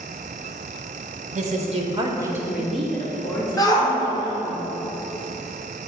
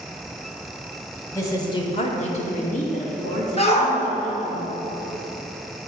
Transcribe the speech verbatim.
This is due partly to their need of boards and power to run them.